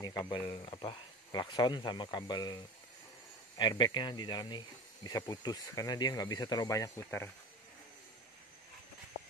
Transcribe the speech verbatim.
Ini kabel apa klakson sama kabel airbagnya di dalam nih bisa putus karena dia nggak bisa terlalu banyak putar.